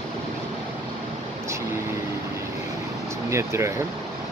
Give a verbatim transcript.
في ثمانية دراهم.